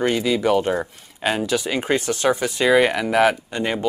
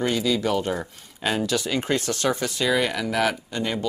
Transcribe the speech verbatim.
three D builder and just increase the surface area, and that enables